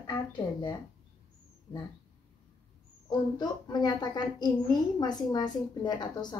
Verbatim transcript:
adalah, nah, untuk menyatakan ini masing-masing benar atau salah,